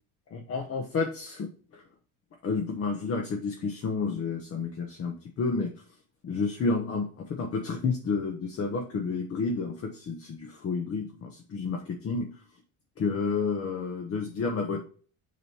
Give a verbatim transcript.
En en en fait, heu, ben, je veux dire avec cette discussion, j'ai ça m'éclaircit un petit peu, mais je suis un un en fait un peu triste de de savoir que le hybride, en fait, c'est c'est du faux hybride. Enfin, c'est plus du marketing que, heu, de se dire: «Ma boîte».